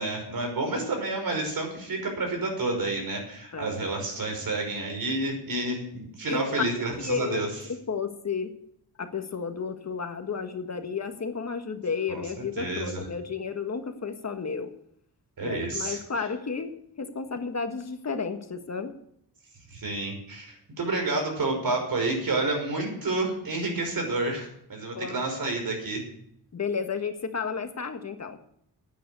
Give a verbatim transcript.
né? Não é bom, mas também é uma lição que fica para a vida toda aí, né? As É. relações seguem aí e final feliz, graças a Se Deus. fosse a pessoa do outro lado, ajudaria, assim como ajudei a Com minha vida toda. Meu certeza. dinheiro nunca foi só meu. É É, mas isso. claro que responsabilidades diferentes, né? Sim. Muito obrigado pelo papo aí, que olha, muito enriquecedor. Mas eu vou ter que dar uma saída aqui. Beleza, a gente se fala mais tarde, então.